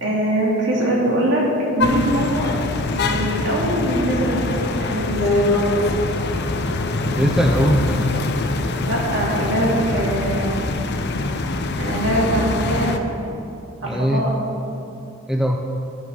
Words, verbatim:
آه في سؤال بيقول لك مين هو الأول من نزل القرآن؟ لسه الأول؟ لا أنا أنا أنا ايه ده؟